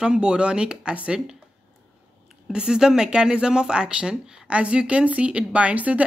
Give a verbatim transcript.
from boronic acid. This is the mechanism of action. As you can see, it binds to the